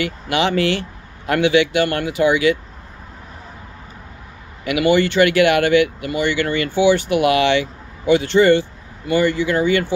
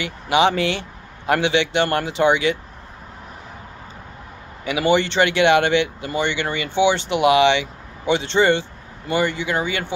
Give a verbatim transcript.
not me. I'm the victim, I'm the target. And the more you try to get out of it, the more you're going to reinforce the lie, or the truth, the more you're going to reinforce